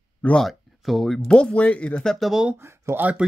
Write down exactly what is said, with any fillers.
Right. So both way is acceptable. So I prefer